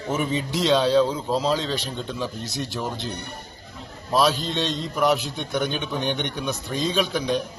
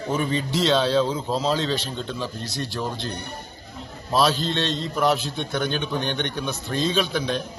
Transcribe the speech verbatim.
ഒരു വിഡ്ഢിയായ ഒരു കോമാളി വേഷം കിട്ടുന്ന പി സി ജോർജ് മാഹിയിലെ ഈ പ്രാവശ്യത്തെ തെരഞ്ഞെടുപ്പ് നിയന്ത്രിക്കുന്ന സ്ത്രീകൾ തന്നെ